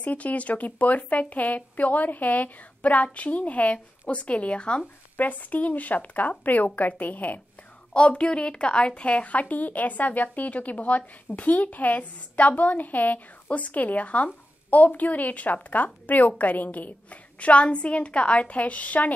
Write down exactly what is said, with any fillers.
ऐसी चीज जो कि परफेक्ट है, प्योर है, प्राचीन है, उसके लिए हम प्रेस्टीन शब्द का प्रयोग करते हैं। ऑब्ड्यूरेट का अर्थ है हठी, ऐसा व्यक्ति जो कि बहुत ढीठ है, स्टबर्न है, उसके लिए हम ऑब्ड्यूरेट शब्द का प्रयोग करेंगे। ट्रांजिएंट का अर्थ है क्षणिक,